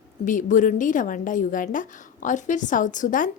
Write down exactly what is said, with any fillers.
B Burundi, Rwanda, Uganda और फिर south Sudan